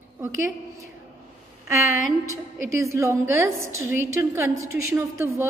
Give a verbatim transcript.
Okay, and it is longest written constitution of the world.